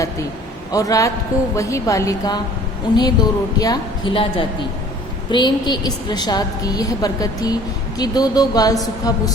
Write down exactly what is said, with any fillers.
जाती और रात को वही बालिका उन्हें दो रोटियां खिला जाती। प्रेम के इस प्रसाद की यह बरकत थी कि दो दो गाल सूखा